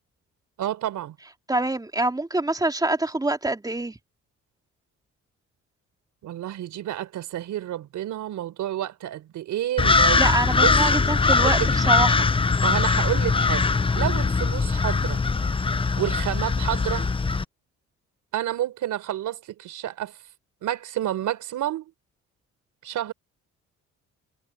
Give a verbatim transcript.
آه طبعًا. تمام، يعني ممكن مثلًا الشقة تاخد وقت قد إيه؟ والله دي بقى تساهيل ربنا، موضوع وقت قد إيه لو لأ، أنا مزنوقة بُصّي جدًا في هاقول الوقت لِك بصراحة. ما هو أنا هاقول لِك حاجة، لو الفلوس حاضرة والخامات حاضرة، أنا ممكن أخلّص لِك الشقة في maximum، maximum شهر.